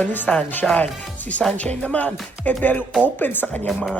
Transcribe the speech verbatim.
ni Sunshine. Si Sunshine naman, eh very open sa kanyang mga